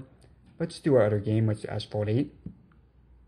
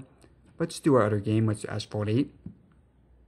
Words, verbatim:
Let's do our other game, which is Asphalt eight.